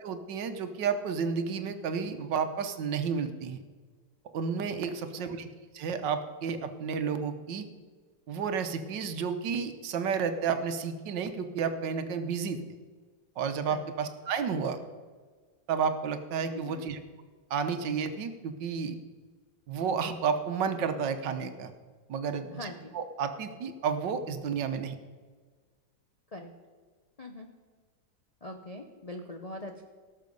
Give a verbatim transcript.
होती हैं जो कि आपको ज़िंदगी में कभी वापस नहीं मिलती हैं। उनमें एक सबसे बड़ी चीज़ है आपके अपने लोगों की वो रेसिपीज़ जो कि समय रहते आपने सीखी नहीं क्योंकि आप कहीं न कहीं बिज़ी थे। और जब आपके पास टाइम हुआ, तब आपको लगता है कि वो चीज़ आनी चाहिए थी क्योंकि वो अब आपको मन करता है खाने का। मगर हाँ जब जी, वो आती थी, अब वो इस दुनिया में नहीं। करेक्ट। हुँ, हुँ। ओके, बिल्कुल, बहुत अच्छा